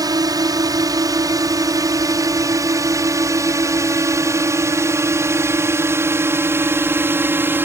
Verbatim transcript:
(no speech)